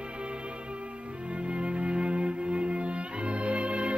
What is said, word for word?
(no speech)